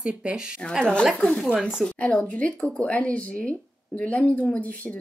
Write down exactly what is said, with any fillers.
c'est pêche. Alors, Alors la compo en dessous. Alors du lait de coco allégé, de l'amidon modifié de